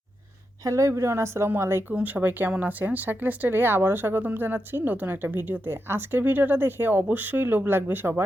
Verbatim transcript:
Hello everyone, আসসালামু আলাইকুম। সবাই কেমন আছেন? শাকিল স্টাইলে আবারও স্বাগতম জানাচ্ছি নতুন একটা ভিডিওতে। আজকের ভিডিওটা দেখে অবশ্যই লোভ লাগবে সবার।